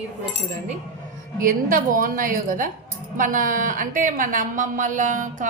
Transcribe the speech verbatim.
ఇప్పుడు చూడండి ఎంత బాగున్నాయో కదా. మన అంటే మన అమ్మమ్మల